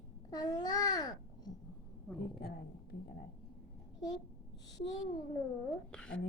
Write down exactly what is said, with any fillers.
ข้างนอกพริกอะไรพริกอะไรพริกขี้หนูอันนี้